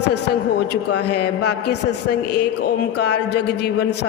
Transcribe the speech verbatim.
सत्संग हो चुका है। बाकी सत्संग एक ओमकार जगजीवन